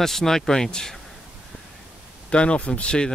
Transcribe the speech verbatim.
Snake branch. Don't often see them.